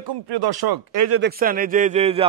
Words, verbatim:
প্রিয় দর্শক, এই যে দেখছেন, এই যে